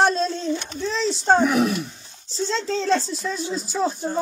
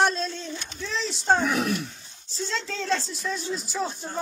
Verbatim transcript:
Hələlik, böyük ustadım. Sizə deyiləsi sözünüz çoxdur.